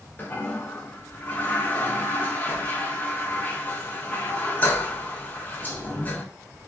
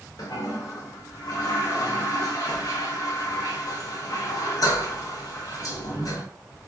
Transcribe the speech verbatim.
(no speech)